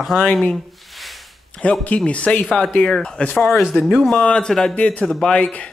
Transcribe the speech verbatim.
behind me, help keep me safe out there. As far as the new mods that I did to the bike,